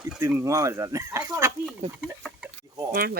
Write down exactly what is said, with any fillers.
อีตึงหัวมันสั่นนะ